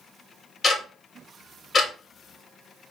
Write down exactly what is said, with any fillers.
(no speech)